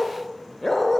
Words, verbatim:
(no speech)